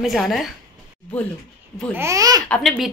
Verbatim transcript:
हमें जाना है। बोलो बोलो अपने बेटे